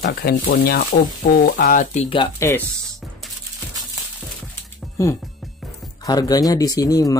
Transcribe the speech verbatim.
tag handphone niya Oppo A tiga S. Hmm. Harganya di sini